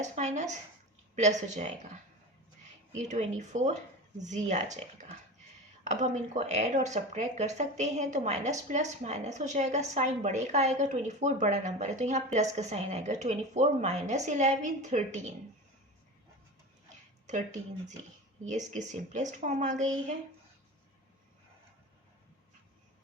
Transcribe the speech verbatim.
Plus minus plus हो जाएगा, ये ट्वेंटी फोर जी आ जाएगा। अब हम इनको ऐड और सब्ट्रैक्ट कर सकते हैं, तो माइनस प्लस माइनस हो जाएगा, साइन बड़े का आएगा, ट्वेंटी फोर बड़ा नंबर है तो यहाँ प्लस का साइन आएगा, twenty four minus eleven thirteen, thirteen जी, ये इसकी सिंपलेस्ट फॉर्म आ गई है।